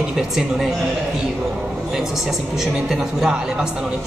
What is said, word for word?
Di per sé non è inattivo, penso sia semplicemente naturale, bastano le